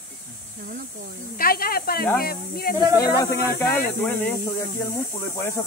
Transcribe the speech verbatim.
No, no puedo. Cáigase para ¿Ya? que... Miren, ustedes lo hacen acá, les duele eso de aquí el músculo y por eso...